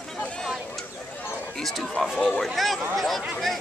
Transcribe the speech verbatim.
He's too far forward.